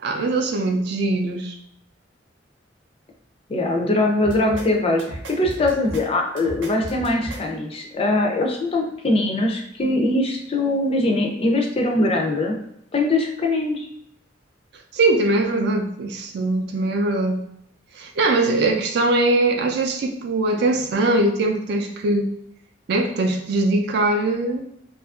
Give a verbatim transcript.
Ah, mas eles são muito giros. Yeah, eu adorava, adorava ter vários. E depois tu estás a dizer, ah, eh, vais ter mais cães. Ah, eles são tão pequeninos que isto, imaginem, em vez de ter um grande, tenho dois pequeninos. Sim, também é verdade. Isso também é verdade. Não, mas a questão é, às vezes, tipo, a atenção e o tempo que tens que, né, que tens que lhes dedicar.